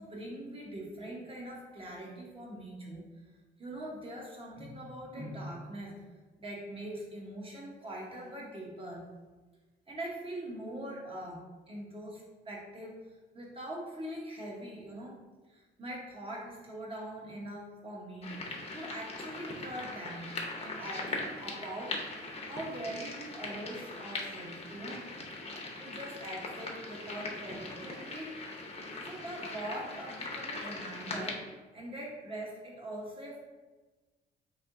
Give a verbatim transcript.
bring me different kind of clarity for me too. You know, there's something about a darkness that makes emotion quieter but deeper, and I feel more uh, introspective without feeling heavy. You know, my thoughts slow down enough for me to actually hear them, and I think about how rarely we allow ourselves, you know, to just accept without overthinking. So the thought uh, become a reminder, and that rest it also